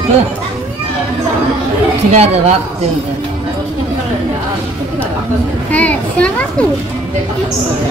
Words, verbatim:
Tidak ada waktu. Heh, siapa tuh?